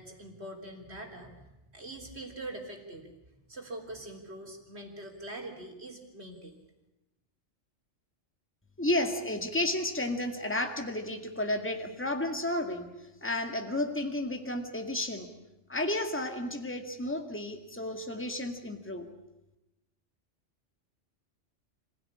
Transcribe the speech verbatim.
important data is filtered effectively. So focus improves, mental clarity is maintained. Yes, education strengthens adaptability to collaborate a problem solving and a growth thinking becomes efficient. Ideas are integrated smoothly so solutions improve.